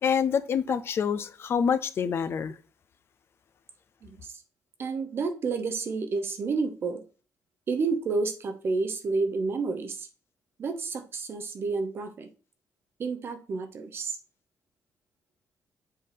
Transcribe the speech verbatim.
And that impact shows how much they matter. Yes. And that legacy is meaningful. Even closed cafes live in memories. That's success beyond profit. Impact matters.